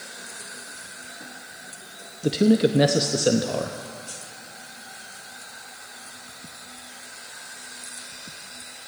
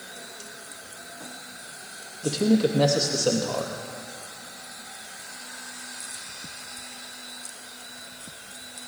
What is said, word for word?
The tunic of Nessus the Centaur.